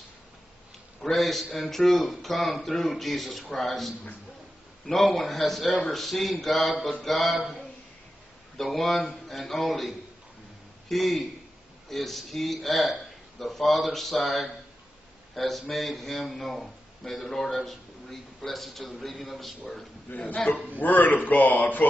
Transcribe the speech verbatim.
Grace and truth come through Jesus Christ. No one has ever seen God but God, the one and only. He is He at the Father's side, has made Him known. May the Lord have blessed to the reading of His Word. Yes, the Word of God for